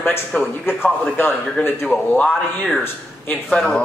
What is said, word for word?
Mexico, when you get caught with a gun, you're going to do a lot of years in federal